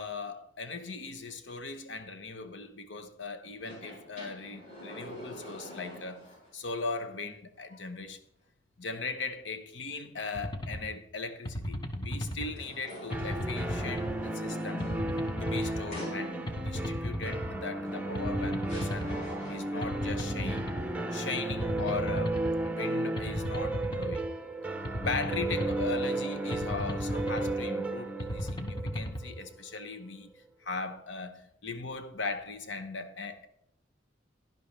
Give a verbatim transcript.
Uh, energy is a storage and renewable because uh, even if uh, re- renewable source like uh, solar wind generation generated a clean uh, ener- electricity, we still needed to efficient system to be stored and distributed that the power when the sun is not just shi- shining or uh, wind is not blowing. Battery technology is also has to improve in significantly, especially we have uh, limbo batteries and uh,